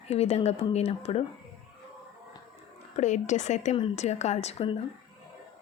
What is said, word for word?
ఈ విధంగా పొంగినప్పుడు ఇప్పుడు ఎడ్జెస్ అయితే మంచిగా కాల్చుకుందాం.